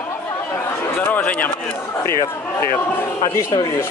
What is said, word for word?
Здорово, Женя. Привет. Привет. Отлично выглядишь.